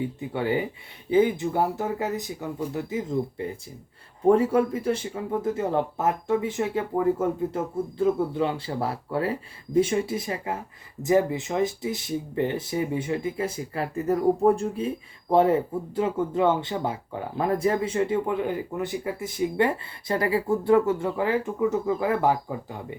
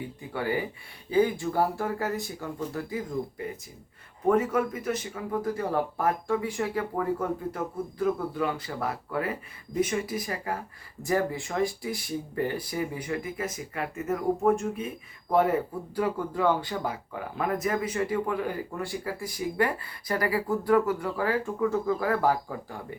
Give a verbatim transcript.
ভিত্তি করে এই যুগান্তরকারী শিক্ষণ পদ্ধতির রূপ পেয়েছে। পরিকল্পিত শিক্ষণ পদ্ধতি হলো পাঠ্য বিষয়কে পরিকল্পিত ক্ষুদ্র ক্ষুদ্র অংশে ভাগ করে বিষয়টি শেখা। যে বিষয়টি শিখবে সেই বিষয়টিকে শিক্ষার্থীদের উপযোগী করে ক্ষুদ্র ক্ষুদ্র অংশে ভাগ করা। মানে যে বিষয়টির উপর কোনো শিক্ষার্থী শিখবে সেটাকে ক্ষুদ্র ক্ষুদ্র করে টুকরো টুকরো করে ভাগ করতে হবে।